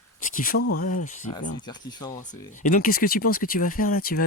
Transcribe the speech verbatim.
C'est kiffant, ouais, c'est super. Ah, c'est hyper kiffant. Et donc, qu'est-ce que tu penses que tu vas faire là? Tu vas